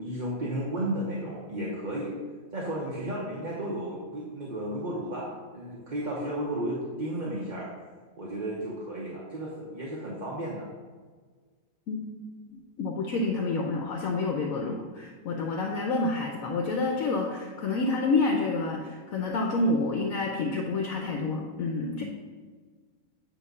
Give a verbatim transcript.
一种变成温的那种也可以。再说你们学校里面应该都有微那个微波炉吧？嗯，可以到学校微波炉叮那么一下儿，我觉得就可以了。这个也是很方便的。我不确定他们有没有，好像没有微波炉。我等我到时候再问问孩子吧。我觉得这个可能意大利面这个可能到中午应该品质不会差太多。嗯，这